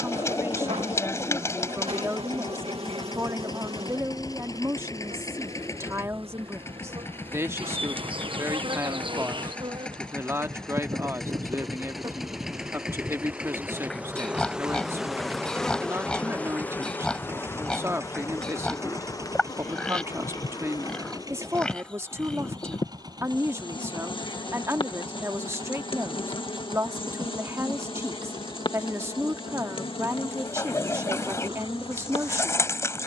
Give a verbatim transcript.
comfortably sheltered from below the mist, falling upon the billowy and motionless sea of tiles and bricks. There she stood, very pale and quiet, with her large grave eyes observing everything, up to every present circumstance, however small. nineteen and nineteen, and sorrowfully and invested of the contrast between them. His forehead was too lofty, unusually so, and under it there was a straight nose, lost between the hairless cheeks, that in a smooth curve ran into a chin shaped like the end of a snowshoe.